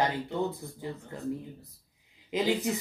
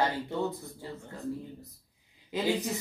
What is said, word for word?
em todos os teus caminhos. Eles